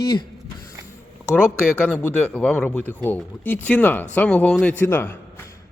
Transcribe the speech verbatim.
І коробка, яка не буде вам робити голову. І ціна, саме головне ціна.